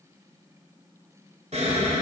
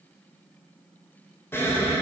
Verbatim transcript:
(no speech)